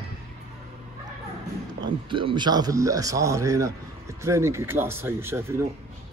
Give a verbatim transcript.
مش عارف الاسعار هنا التريننج كلاس هي شايفينه